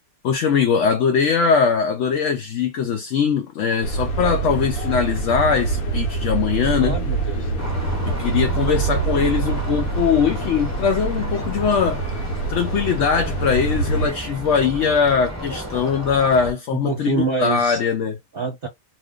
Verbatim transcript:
Poxa, amigo, adorei, a, adorei as dicas, assim, é, só para talvez finalizar esse pitch de amanhã, né? Ai, meu Deus. Eu queria conversar com eles um pouco, enfim, trazer um pouco de uma tranquilidade para eles relativo aí à questão da Um reforma pouquinho mais. tributária, né? Ah, tá.